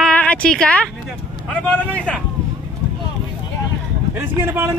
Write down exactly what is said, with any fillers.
Mga kachika? Ano pa lang ng isa? Sige na pa lang.